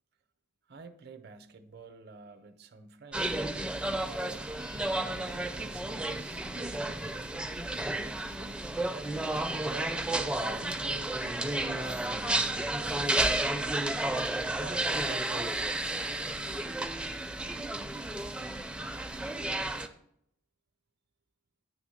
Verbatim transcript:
I play basketball uh, with some friends. Ano, first, tawanan ng right people, like people. Well, no, I'm playing football. And then, uh, I'm trying to I'm doing college. I just kind of